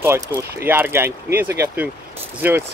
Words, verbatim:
ajtós járgányt nézegetünk, zöld